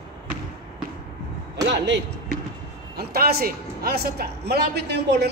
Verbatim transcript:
Wala, late. Ang taas eh. Ah, sa ta malapit na yung bowler.